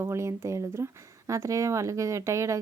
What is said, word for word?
ತೊಗೊಳ್ಳಿ ಅಂತ ಹೇಳಿದ್ರು. ಆದರೆ ಅಲ್ಲಿಗೆ ಟಯರ್ಡ್ ಆಗಿ